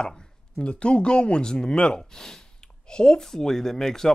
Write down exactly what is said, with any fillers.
bottom, and the two good ones in the middle. Hopefully that makes up